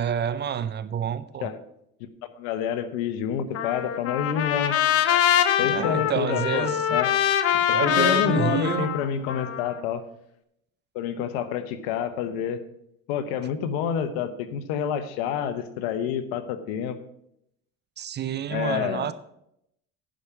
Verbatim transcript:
É, mano, é bom, Já pô. juntar com a galera pra ir junto, pá, dá pra nós ir mesmo. É, Pensando então, aqui às já, pô. vezes, É. Tô às pensando vezes no no hobby, assim, pra Rio, mim começar e tal. Pra mim começar a praticar, fazer. Pô, que é muito bom, né? Tá? Tem como você relaxar, distrair, passatempo. sim, mano, nossa, É,